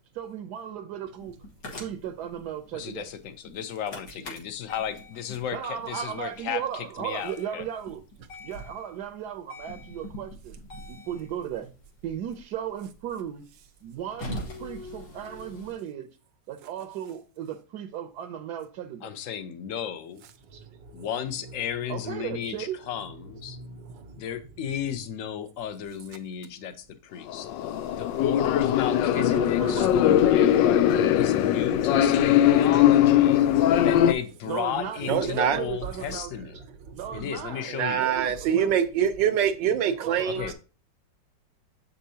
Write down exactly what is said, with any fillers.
Show me one Levitical priest that's under Melchizedek. See, that's the thing. So this is where I want to take you. This is how I. This is where. No, Ca- this is where Cap you, kicked me out. Yeah, okay? yeah, hold on, Yami Yahu. I'm asking you a question before you go to that. Can you show and prove one priest from Aaron's lineage that also is a priest of under Melchizedek? I'm saying no. Once Aaron's okay, lineage okay. comes, there is no other lineage that's the priest. The order of Melchizedek story is New Testament theology, and they brought no, into the Old Testament. No, it is. Let me show nah, you. Nah, see, you make you you make you make claims. Okay.